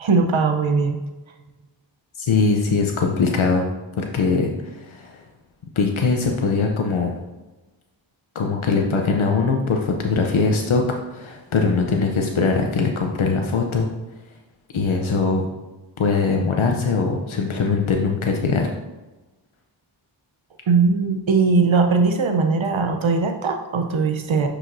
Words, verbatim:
No pago muy bien. Sí, sí es complicado porque vi que se podía como, como que le paguen a uno por fotografía de stock, pero uno tiene que esperar a que le compren la foto y eso puede demorarse o simplemente nunca llegar. Mm, ¿Y lo aprendiste de manera autodidacta o tuviste